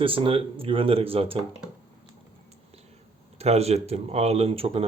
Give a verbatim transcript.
Sesine güvenerek zaten tercih ettim. Ağırlığını çok önemli